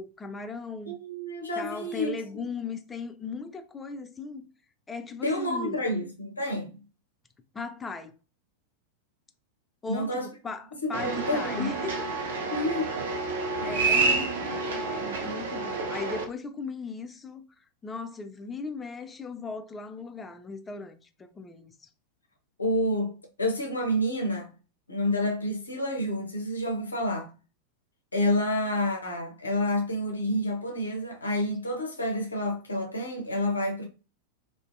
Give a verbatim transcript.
camarão, Sim, eu já tal, tem vi isso. legumes, tem muita coisa assim. É tipo Tem um nome assim, pra isso, não tem? pad thai. Ou Não tá tipo pa explicando pad thai. É, é muito bom, é muito bom. Aí depois que eu comi isso, nossa, vira e mexe, eu volto lá no lugar, no restaurante, pra comer isso. O, eu sigo uma menina, o nome dela é Priscila Ju, não sei se você já ouviu falar. Ela, ela tem origem japonesa, aí todas as férias que ela, que ela tem, ela vai